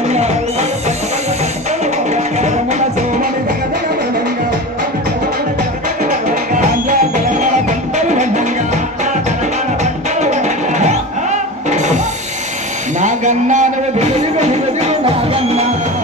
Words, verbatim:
నాగన్నా